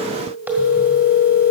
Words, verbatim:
(no speech)